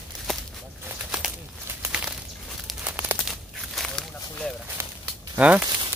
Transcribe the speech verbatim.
Es una culebra. ¿Ah?